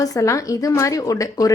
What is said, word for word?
எல்லாம் இது மாதிரி ஒரு